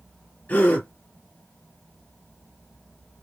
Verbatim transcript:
(no speech)